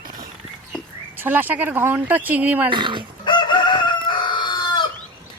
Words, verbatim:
ছোলা শাকের ঘন্ট চিংড়ি মাছ দিয়ে।